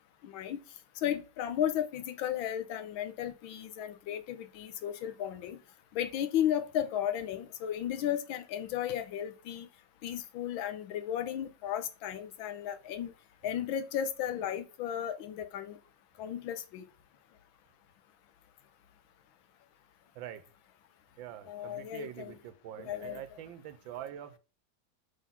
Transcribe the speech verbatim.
mind. So it promotes the physical health and mental peace and creativity, social bonding. By taking up the gardening, so individuals can enjoy a healthy, peaceful, and rewarding pastimes and uh, en- enriches the life uh, in the con- countless way. Right. Yeah, Uh, yeah, completely you agree can with your point. have And I anything. think the joy of